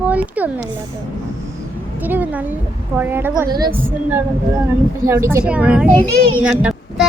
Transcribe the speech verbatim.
Quality ഒന്നല്ല അത്. ഇത്തിരി നല്ല പുഴയുടെ പോലെ